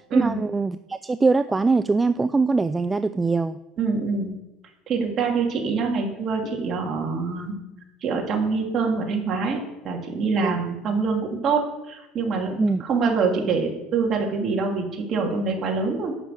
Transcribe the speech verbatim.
mà, Ừm. ừm, là chi tiêu đắt quá nên là chúng em cũng không có để dành ra được nhiều. Ừm, ừm. Thì thực ra như chị nhá, ngày xưa chị ở chị ở trong Nghi Sơn của Thanh Hóa ấy, là chị đi Dạ. làm xong lương cũng tốt, nhưng mà l Ừm. không bao giờ chị để dư ra được cái gì đâu vì chi tiêu ở trong đấy quá lớn luôn.